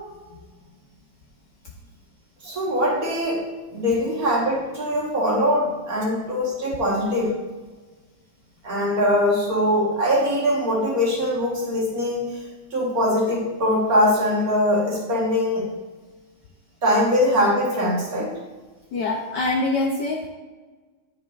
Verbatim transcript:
So, what day daily habit do you follow and to stay positive? And uh, so, I read motivational books, listening to positive podcasts, and uh, spending time with happy friends. Right? Yeah, and we can say